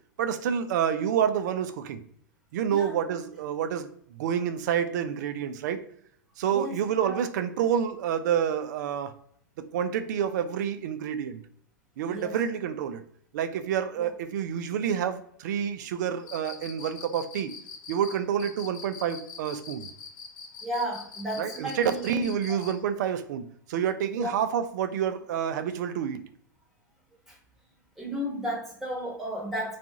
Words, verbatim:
but still uh, you are the one who's cooking. You know Yeah. what is uh, what is going inside the ingredients, right? So you Yes. will always control uh, the uh, the quantity of every ingredient. You will Yes. definitely control it. Like if you are uh, Yeah. if you usually have three sugar uh, in one cup of tea, you would control it to one point five uh, spoon, Yeah. right? That's my Instead of three, you will use one point five spoon. So you are taking yeah. half of what you are uh, habitual to eat. You know, that's the uh, that's